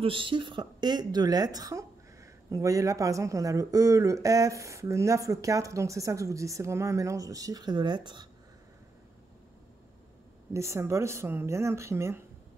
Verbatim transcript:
de chiffres et de lettres. Donc, vous voyez là, par exemple, on a le E, le F, le neuf, le quatre. Donc, c'est ça que je vous dis. C'est vraiment un mélange de chiffres et de lettres. Les symboles sont bien imprimés.